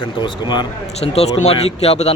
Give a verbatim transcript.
संतोष कुमार संतोष कुमार जी क्या बताना